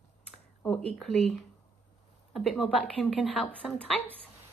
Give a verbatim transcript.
or equally a bit more buttercream can help sometimes.